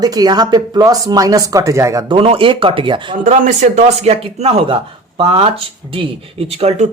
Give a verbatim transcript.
देखिए यहाँ पे प्लस माइनस कट जाएगा, दोनों एक कट गया, पंद्रह में से दस गया, कितना होगा पाँच डी इक्वल टू